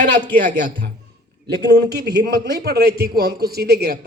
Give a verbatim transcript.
तैनात किया गया था, लेकिन उनकी भी हिम्मत नहीं पड़ रही थी कि हमको सीधे गिरफ्तार